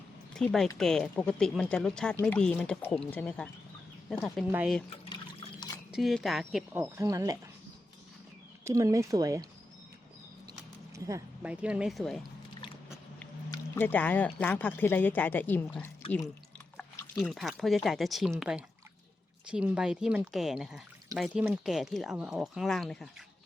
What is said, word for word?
ที่ใบแก่ปกติมันจะรสชาติไม่ดีมันจะขมใช่ไหมคะนี่ค่ะเป็นใบที่จ๋าเก็บออกทั้งนั้นแหละที่มันไม่สวยนี่ค่ะใบที่มันไม่สวยยายจ๋าล้างผักทีไรยายจ๋าจะอิ่มค่ะอิ่มอิ่มผักเพราะยายจ๋าจะชิมไปชิมใบที่มันแก่นะคะใบที่มันแก่ที่เราเอามาออกข้างล่างเลยค่ะ